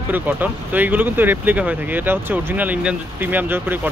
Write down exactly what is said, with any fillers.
পুরো কটন। তো এইগুলো কিন্তু রেপ্লিকা হয়ে থাকে, এটা হচ্ছে original Indian premium Jaipuri cotton.